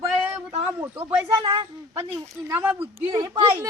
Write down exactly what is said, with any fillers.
ભાઈ તમારો મોટો ભાઈ છે ને પણ એનામાં બુદ્ધિ નહીં પાઈ